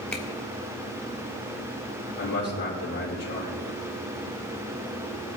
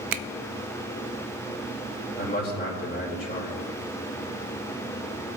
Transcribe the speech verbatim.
I must not deny the charm.